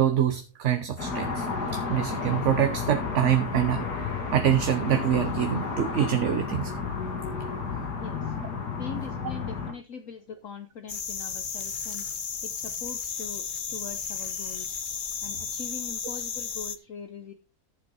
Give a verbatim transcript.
those kinds of strengths. Basically protects the time and uh, attention that we are giving to each and everything. Yes, being disciplined definitely builds the confidence in ourselves and it supports to towards our goals. And achieving impossible goals rarely